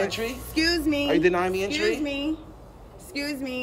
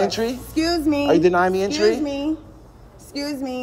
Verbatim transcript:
Entry? Excuse me. Are you denying me entry? Excuse me. Excuse me.